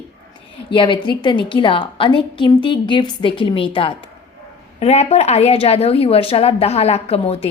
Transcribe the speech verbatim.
या व्यतिरिक्त निकीला अनेक किमती गिफ्ट्स देखील मिळतात. रॅपर आर्या जाधव ही वर्षाला दहा लाख कमवते.